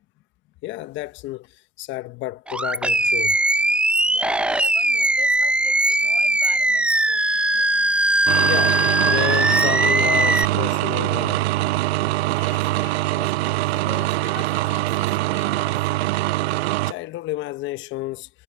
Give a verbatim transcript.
Yeah, that's mm, sad but probably true. Yeah, do you ever notice how kids draw environments so clean? Yeah, their drawing are especially vivid. Yes, almost like the colors cannot speak physically. Childhood imaginations